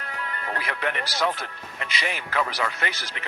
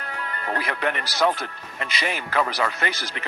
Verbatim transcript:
For we have been insulted, and shame covers our faces because